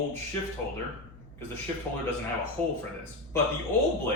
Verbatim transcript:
old shift holder, because the shift holder doesn't have a hole for this. But the old blade